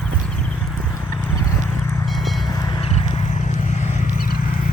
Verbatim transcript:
(no speech)